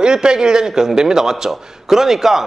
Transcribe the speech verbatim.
일 빼기 일 되니까 영 됩니다. 맞죠? 그러니까